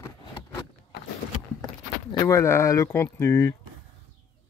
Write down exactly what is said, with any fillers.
Et voilà le contenu.